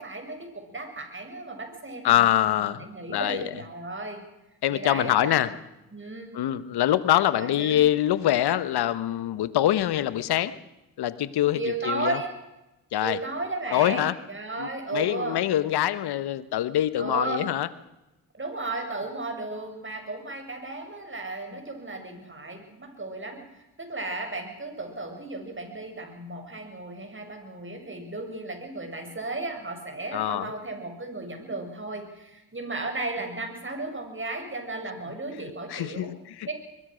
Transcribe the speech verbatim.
Phải mấy cái cục đá tảng á mà bánh xe mình ngon á, À, bạn nghĩ ra là đi, vậy. trời ơi, Ê, mà thì cho mình đấy, hỏi nè, ừm. ừm, là lúc đó là bạn Bạn sao? đi lúc về á là buổi tối hay hay là buổi sáng? Là trưa trưa hay chiều Chiều chiều gì tối, hông? chiều Trời, tối đó tối bạn, hả? trời Ừm, ơi, mấy ừ. mấy người con gái mà tự đi tự mò vậy Ừ. hả? Đúng rồi, tự mò đường mà cũng may cả đám á là nói chung là điện thoại mắc cười lắm. Tức là á bạn cứ tưởng tượng thí dụ như bạn đi tầm một hai người hay hai ba người á thì đương nhiên là cái người tài xế á, họ sẽ lâu Ờ. lâu theo một cái người dẫn đường thôi. Nhưng mà ở đây là năm sáu đứa con gái cho nên là mỗi đứa chỉ mỗi kiểu, cái